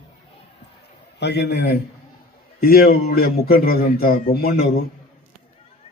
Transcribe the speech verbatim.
ಹಾಗೇನೆ ಹಿರಿಯ ಮುಖಂಡರಾದಂತಹ ಬೊಮ್ಮಣ್ಣವರು